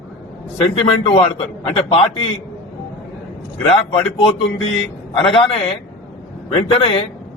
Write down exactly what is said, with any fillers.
Sentiment వాడతారు. అంటే party graph పడిపోతుంది అనగానే వెంటనే